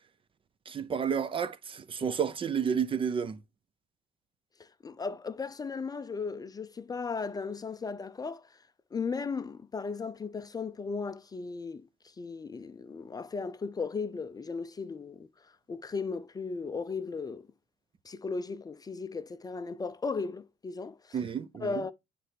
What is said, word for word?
qui, par leurs actes, sont sortis de l'égalité des hommes. Euh, Personnellement, je ne suis pas dans le sens-là d'accord. Même, par exemple, une personne pour moi qui, qui a fait un truc horrible, génocide ou, ou crime plus horrible, psychologique ou physique, et cetera, n'importe, horrible, disons. Mhm, euh,